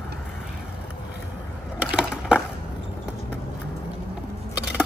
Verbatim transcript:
(no speech)